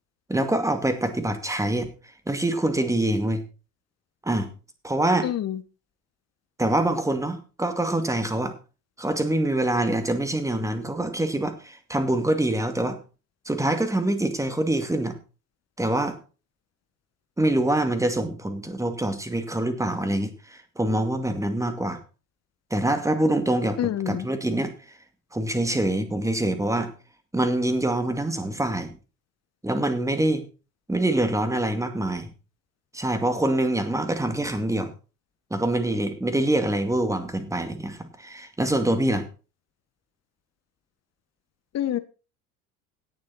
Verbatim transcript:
แล้วก็เอาไปปฏิบัติใช้อะแล้วชีวิตคุณจะดีเองเว้ยอ่าเพราะว่าอืมแต่ว่าบางคนเนาะก็ก็เข้าใจเขาอะเขาอาจจะไม่มีเวลาหรืออาจจะไม่ใช่แนวนั้นเขาก็แค่คิดว่าทำบุญก็ดีแล้วแต่ว่าสุดท้ายก็ทำให้จิตใจเขาดีขึ้นอะแต่ว่าไม่รู้ว่ามันจะส่งผลกระทบต่อชีวิตเขาหรือเปล่าอะไรเงี้ยผมมองว่าแบบนั้นมากกว่าแต่ถ้าถ้าพูดตรงๆเกี่ยวกับอืมกับธุรกิจเนี่ยผมเฉยๆผมเฉยๆเพราะว่ามันยินยอมกันทั้งสองฝ่าย แล้วมันไม่ได้ไม่ได้เดือดร้อนอะไรมากมายใช่เพราะคนหนึงอย่างมากก็ทำแค่ครั้งเดียวแล้วก็ไม่ได้เรียไม่ได้เรียกอะไรเวอร์วังเกินไปอะไรเงี้ยครับแล้วส่วนตัวพี่ล่ะอืม